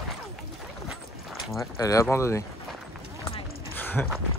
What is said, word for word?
Ouais, elle est abandonnée.